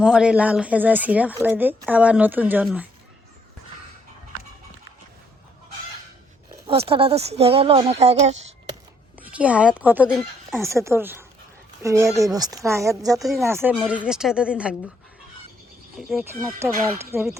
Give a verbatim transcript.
মরে লাল হয়ে যায়, ছিঁড়া ফেলাই দেয়, আবার নতুন জন্মায়। বস্তাটা তো ছিঁড়ে গেল অনেক আগের। দেখি হায়াত কতদিন আছে তোর, রুয়ে দেয় বস্তার হায়াত যতদিন আছে, মরিচ গাছটা এতদিন থাকবো। এখানে একটা বালতির ভিতরে